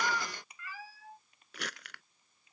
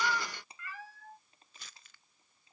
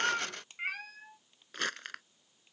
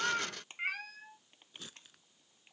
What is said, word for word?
(no speech)